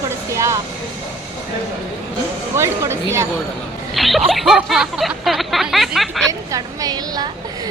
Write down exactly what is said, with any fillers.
ಕೊಡಿಸ್ತೀಯಾ? Gold ಕೊಡಿಸ್ತೀಯಾ? ಏನು ಕಡಿಮೆ ಇಲ್ಲ.